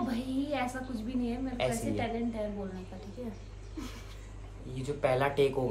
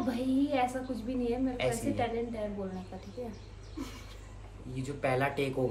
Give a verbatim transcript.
भाई ऐसा कुछ भी नहीं है, मेरे को ऐसे टैलेंट है बोलने का, ठीक है। ये जो पहला टेक होगा